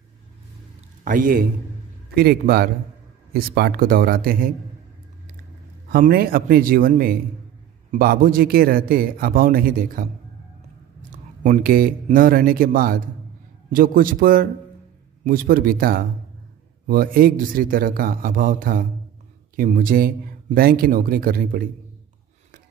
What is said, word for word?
आइए फिर एक बार इस पाठ को दोहराते हैं। हमने अपने जीवन में बाबूजी के रहते अभाव नहीं देखा। उनके न रहने के बाद जो कुछ पर मुझ पर बीता वह एक दूसरी तरह का अभाव था कि मुझे बैंक की नौकरी करनी पड़ी।